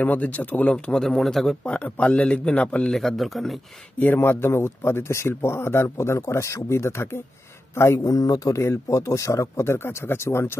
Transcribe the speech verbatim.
এর মধ্যে যতগুলো তোমাদের মনে থাকবে পারলে লিখবে, না পারলে লেখার দরকার নেই। এর মাধ্যমে উৎপাদিত শিল্প আদান প্রদান করার সুবিধা থাকে, তাই উন্নত রেলপথ ও সড়কপথের কাছাকাছি অঞ্চল